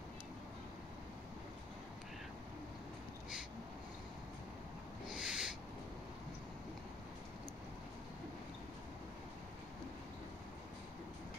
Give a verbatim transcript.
(no speech)